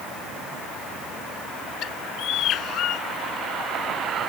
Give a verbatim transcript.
(no speech)